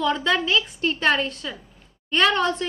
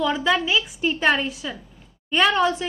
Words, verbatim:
for the next iteration. Here also